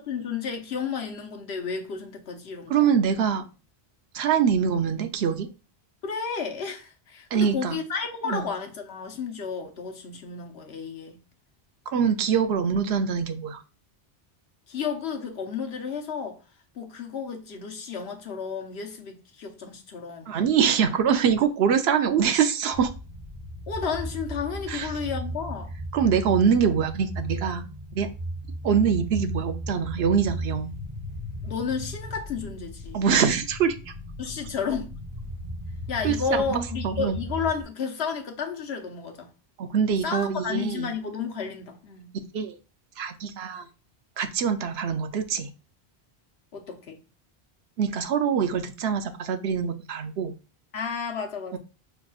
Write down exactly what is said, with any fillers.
같은 존재의 기억만 있는 건데 왜 그걸 선택하지? 이런 거. 그러면 내가 살아있는 의미가 없는데 기억이? 그래. 근데 아니 거기 그러니까 사이버거라고 어. 안 했잖아. 심지어 너가 지금 질문한 거 A에. 그러면 기억을 업로드한다는 게 뭐야? 기억은 그 업로드를 해서 뭐 그거겠지. 루시 영화처럼 유에스비 기억 장치처럼. 아니 야 그러면 이거 고를 사람이 어디 있어? 어, 나는 지금 당연히 그걸로 이해한 거야. 그럼 내가 얻는 게 뭐야? 그러니까 내가 내 얻는 이득이 뭐야? 없잖아. 영이잖아 영. 너는 신 같은 존재지. 아 무슨 소리야? 루시처럼. 야, 글씨 안 이거 우리 봤어. 이거 응. 이걸로 하니까 계속 싸우니까 딴 주제로 넘어가자. 어 근데 이거 싸우는 건 이게 아니지만 이거 너무 갈린다. 응. 이게 자기가 가치관 따라 다른 거 같아, 그치? 어떡해? 그러니까 서로 이걸 듣자마자 받아들이는 것도 다르고 아, 맞아, 맞아. 어,